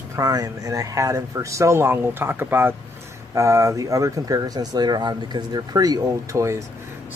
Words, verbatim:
Prime, and I had him for so long. We'll talk about uh, the other comparisons later on because they're pretty old toys.